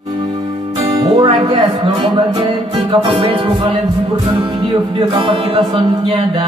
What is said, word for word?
Alright guys, welcome back to Couple Bench. Semoga kalian hibur dengan video-video couple kita selanjutnya. Dan